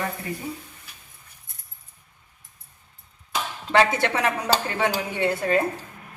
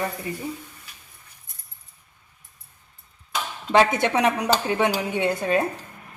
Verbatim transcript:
भाकरीची. बाकीच्या पण आपण भाकरी बनवून घेऊया सगळ्या.